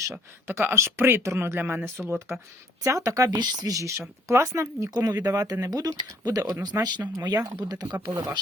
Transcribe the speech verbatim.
Така аж приторно для мене солодка. Ця така більш свіжіша. Класна, нікому віддавати не буду. Буде однозначно моя, буде така поливашка.